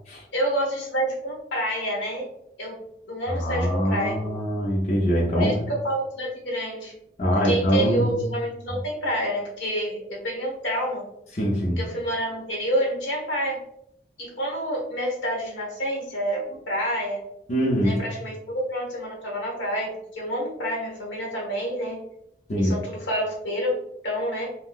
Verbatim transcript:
Eu gosto de cidade com praia, né. Eu eu amo cidade com praia. Ah, entendi. É, Por isso então que eu falo cidade grande, ah, porque interior então geralmente não tem praia, né, porque eu peguei um trauma, sim, que sim. eu fui morar no interior e não tinha praia. E quando minha cidade de nascença era com praia, né, Uhum. praticamente todo final de semana eu estava na praia, porque eu amo praia, minha família também, né, eles são Sim. tudo farofeiro, então, né.